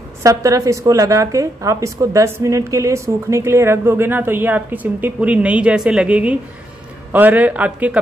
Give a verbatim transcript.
सब तरफ इसको लगा के आप इसको दस मिनट के लिए सूखने के लिए रख दोगे ना, तो ये आपकी चिमटी पूरी नई जैसे लगेगी और आपके